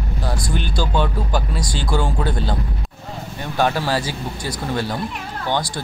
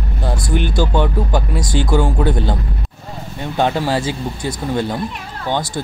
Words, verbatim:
కార్స్విల్తో పాటు పక్కనే శ్రీకాకుళం కూడా వెళ్ళాం. మేము టాటా మ్యాజిక్ బుక్ చేసుకుని వెళ్ళాం. కాస్ట్